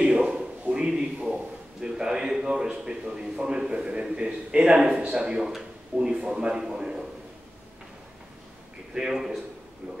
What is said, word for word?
jurídico del Cabildo respecto de informes preferentes era necesario uniformar y poner orden, que creo que es lo que